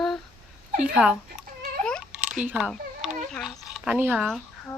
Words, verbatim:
কি খাও কি খাও পানি খাও